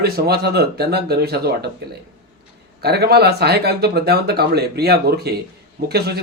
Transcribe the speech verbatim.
संवाद साधत त्यांना गणवेशाचं वाटप केलंय। कार्यक्रमाला सहाय्यक आयुक्त प्रज्ञावंत कांबळे, प्रिया गोरखे, मुख्य सचिव